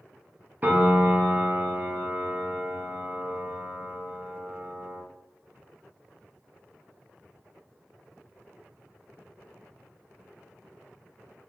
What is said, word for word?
(no speech)